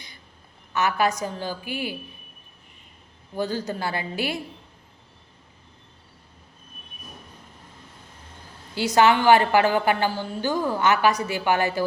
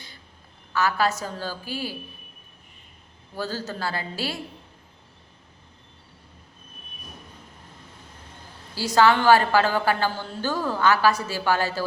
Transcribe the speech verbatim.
ఆకాశంలోకి వదులుతున్నారండి. ఈ స్వామివారి పడవ కన్నా ముందు ఆకాశ దీపాలు అయితే